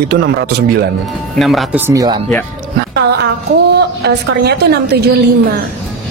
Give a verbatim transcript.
Itu enam ratus sembilan. enam ratus sembilan. Ya. Nah, kalau aku uh, skornya tuh enam tujuh lima.